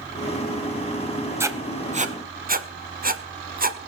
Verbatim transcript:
(no speech)